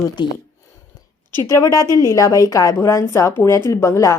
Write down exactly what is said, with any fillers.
होती. चित्रपटातील लीलाबाई काळभोरांचा पुण्यातील बंगला